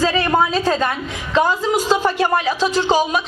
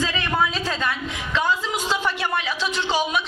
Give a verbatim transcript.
bizlere emanet eden Gazi Mustafa Kemal Atatürk olmak